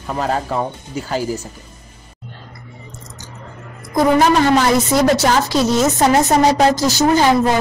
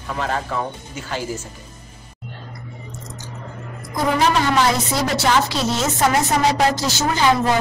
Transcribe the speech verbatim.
हमारा गांव दिखाई दे सके। कोरोना महामारी से बचाव के लिए समय समय पर त्रिशूल हैंड वॉश